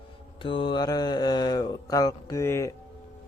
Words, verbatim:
তো আর কালকে